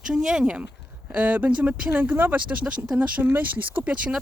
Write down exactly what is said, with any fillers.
czynieniem. Będziemy pielęgnować też te nasze myśli, skupiać się na